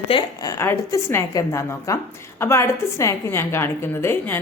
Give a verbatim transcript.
അടുത്ത അടുത്ത സ്നാക്ക് എന്താണെന്ന് നോക്കാം. അപ്പോൾ അടുത്ത സ്നാക്ക് ഞാൻ കാണിക്കുന്നത് ഞാൻ